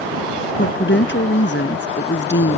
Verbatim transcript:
For prudential reasons, it was deemed